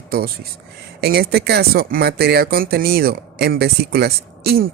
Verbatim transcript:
lactosis. En este caso, material contenido en vesículas intestinales